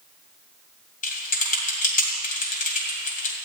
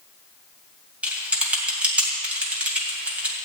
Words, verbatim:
(no speech)